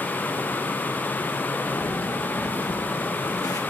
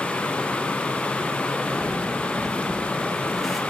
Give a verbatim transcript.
(no speech)